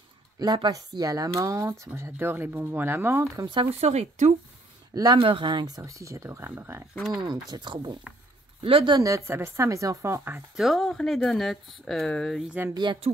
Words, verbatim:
La pastille à la menthe. Moi, j'adore les bonbons à la menthe. Comme ça, vous saurez tout. La meringue. Ça aussi, j'adore la meringue. Mmh, c'est trop bon. Le donut. Ah ben ça, mes enfants adorent les donuts. Euh, ils aiment bien tout.